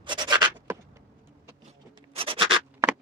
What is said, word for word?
(no speech)